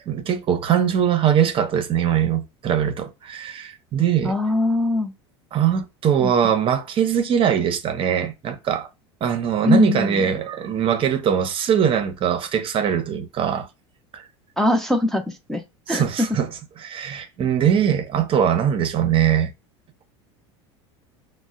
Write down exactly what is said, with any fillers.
結構感情が激しかったですね、今に比べると。あで、あ、あとは負けず嫌いでしたね。なんか、あの、うん何かうん。で負けるとすぐなんかふてくされるというか、ああ、そうなんですね。そうそうそう。で、あとは何でしょうね。